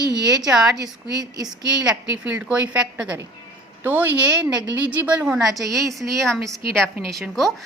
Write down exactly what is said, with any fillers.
ये चार्ज इसकी इसकी इलेक्ट्रिक फील्ड को इफेक्ट करे, तो ये नेग्लिजिबल होना चाहिए, इसलिए हम इसकी डेफिनेशन को